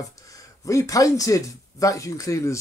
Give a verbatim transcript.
repainted vacuum cleaners